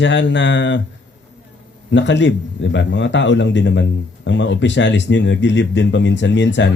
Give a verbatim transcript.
Yan na nakalib, diba? Mga tao lang din naman ang mga opisyalis niyo, naglilib din paminsan-minsan.